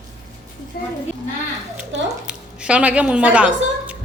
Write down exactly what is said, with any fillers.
শোনা কেমন মজা?